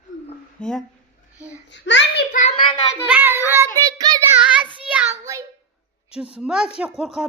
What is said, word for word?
હે mami pamana ba wa de ko da asiya wai jin su ma ce korka